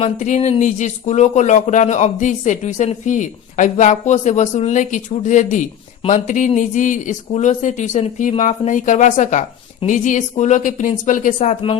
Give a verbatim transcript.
मंत्री ने निजी स्कूलों को लॉकडाउन अवधि से ट्यूशन फी अभिभावकों से वसूलने की छूट दे दी। मंत्री निजी स्कूलों से ट्यूशन फी माफ नहीं करवा सका। निजी स्कूलों के प्रिंसिपल के साथ